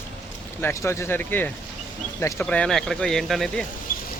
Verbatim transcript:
next వచ్చేసరికి next ప్రయాణం ఎక్కడికో ఏంటనేది